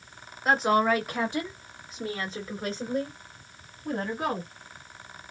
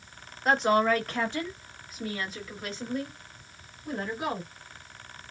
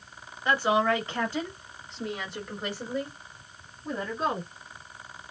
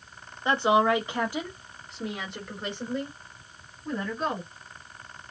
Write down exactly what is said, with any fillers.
"That's all right, Captain," Smee answered complacently. We let her go.